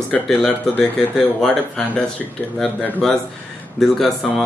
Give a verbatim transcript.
उसका ट्रेलर तो देखे थे, what A fantastic trailer that was. दिल का समा